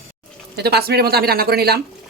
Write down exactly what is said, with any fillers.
এই তো পাঁচ মিনিটের মতো আমি রান্না করে নিলাম।